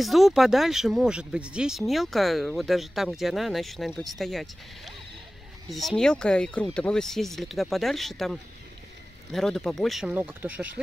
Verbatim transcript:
Внизу подальше может быть. Здесь мелко. Вот даже там, где она, она еще, наверное, будет стоять. Здесь мелко и круто. Мы вот съездили туда подальше. Там народу побольше. Много кто шашлык.